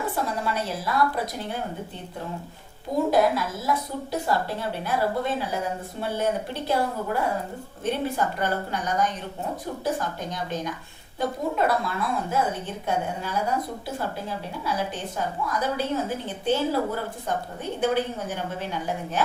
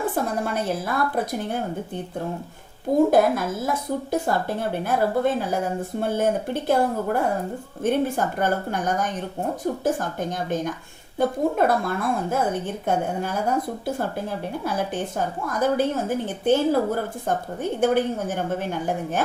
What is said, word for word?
சம்பந்தமான எல்லா பிரச்சனைகளையும் வந்து தீர்த்துரும். பூண்டை நல்லா சுட்டு சாப்பிட்டீங்க அப்படின்னா ரொம்பவே நல்லது. அந்த ஸ்மெல்லு அந்த பிடிக்காதவங்க கூட அதை வந்து விரும்பி சாப்பிட்ற அளவுக்கு நல்லா தான் இருக்கும் சுட்டு சாப்பிட்டீங்க அப்படின்னா. இந்த பூண்டோட மனம் வந்து அதில் இருக்காது, அதனால தான் சுட்டு சாப்பிட்டீங்க அப்படின்னா நல்லா டேஸ்ட்டாக இருக்கும். அதை விடையும் வந்து நீங்கள் தேனில் ஊற வச்சு சாப்பிட்றது இதை விடையும் கொஞ்சம் ரொம்பவே நல்லதுங்க.